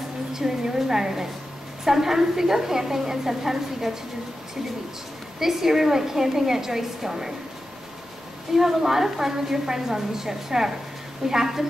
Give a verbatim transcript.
to a new environment. Sometimes we go camping and sometimes we go to the, to the beach. This year we went camping at Joyce Gilmer. You have a lot of fun with your friends on these trips. However, we have to